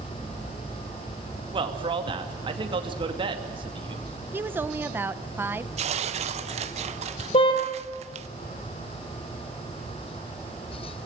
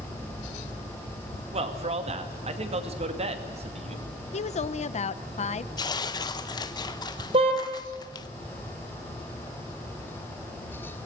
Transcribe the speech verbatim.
Well, for all that, I think I'll just go to bed, said the youth. He was only about five.